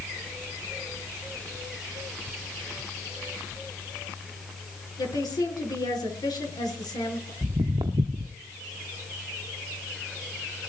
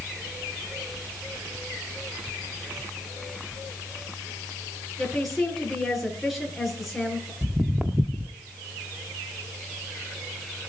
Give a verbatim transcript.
Yet they seem to be as efficient as the salmon.